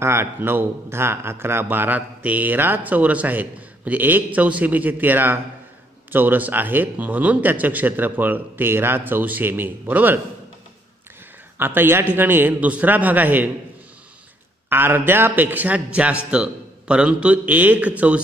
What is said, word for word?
आठ नऊ दहा अकरा बारा तेरा चौरस आहेत. म्हणजे एक चौसेमीचे तेरा चौरस आहेत म्हणून त्याचं क्षेत्रफळ तेरा चौसेमी. बरोबर. आता या ठिकाणी दुसरा भाग आहे अर्ध्यापेक्षा जास्त परंतु एक चौसेमी